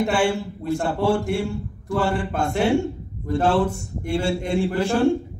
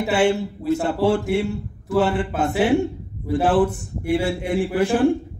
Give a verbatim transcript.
time we support him two hundred percent without even any question.